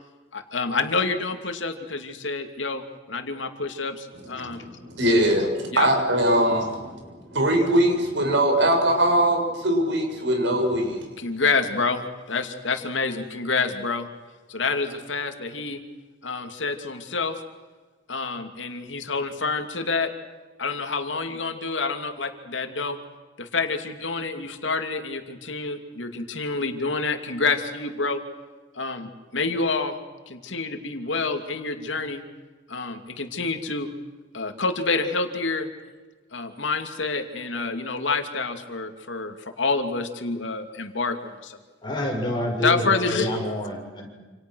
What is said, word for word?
I, um, I know you're doing push-ups because you said, yo, when I do my push-ups, um, yeah, yeah. I, um, three weeks with no alcohol, two weeks with no weed. Congrats, bro. That's that's amazing. Congrats, bro. So that is a fast that he um, said to himself, um, and he's holding firm to that. I don't know how long you're gonna do it. I don't know, like that though. The fact that you're doing it, you started it, and you're continue, you're continually doing that. Congrats to you, bro. Um, may you all continue to be well in your journey, um, and continue to uh, cultivate a healthier uh, mindset and uh, you know lifestyles for for for all of us to uh, embark on. So, I have no idea. Without further ado.